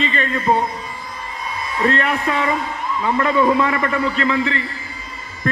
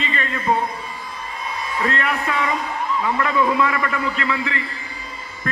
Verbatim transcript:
കഴിഞ്ഞപ്പോൾ റിയാസ് സാറും നമ്മുടെ ബഹുമാനപ്പെട്ട മുഖ്യമന്ത്രി